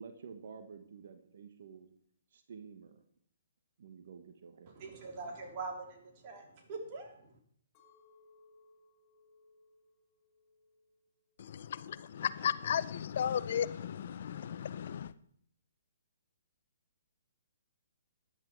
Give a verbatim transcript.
let your barber do that facial steamer when you go get your hair. Features out here wilding in the chat. As you showed it.